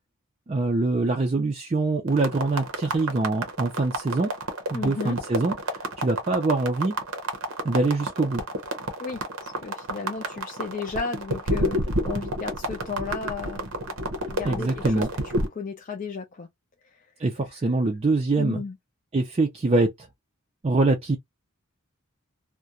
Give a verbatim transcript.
Heu, le la résolution ou la grande intrigue en en fin de saison Mmh de fin mh. de saison, tu vas pas avoir envie d'aller jusqu'au bout. Oui, parce que finalement tu le sais déjà, donc heu, tu as pas envie de perdre ce temps-là à regarder quelque chose Exactement. que tu connaîtras déjà, quoi. Et forcément le deuxième Mmh. effet qui va être relatif